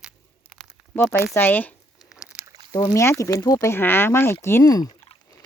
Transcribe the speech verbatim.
บ่ไปใส่ตัวเมียที่เป็นผู้ไปหามาให้กิน